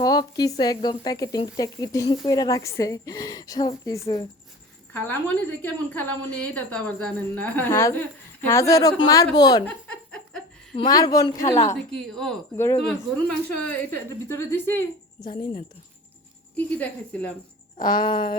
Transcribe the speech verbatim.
সব কিছু একদম প্যাকেটিং ট্যাকেটিং করে রাখছে সব কিছু। খালামণি যে কেমন খালামণি এটা তো আবার জানেন না। হাজার হোক মার বোন, মার বোন খালা। কি ও তোমার গরুর মাংস এটা ভিতরে দিছি জানি না তো কি কি দেখাইছিলাম।